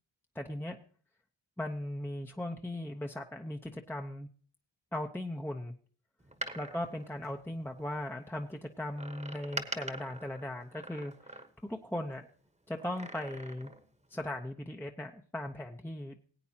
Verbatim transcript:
แต่ทีเนี้ยมันมีช่วงที่บริษัทอะมีกิจกรรม outing หุ่นแล้วก็เป็นการ outing แบบว่าทำกิจกรรมในแต่ละด่านแต่ละด่านก็คือทุกๆคนน่ะจะต้องไปสถานี บี ที เอส เนี่ยตามแผนที่